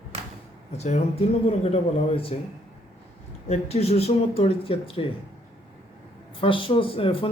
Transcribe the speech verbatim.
আচ্ছা, এখন তিন নম্বর অঙ্কটা বলা হয়েছে একটি সুষম তড়িৎ ক্ষেত্রে পাঁচশো